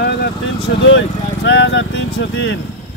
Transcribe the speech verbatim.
ছয় হাজার তিনশো দুই, ছয় হাজার তিনশো তিন,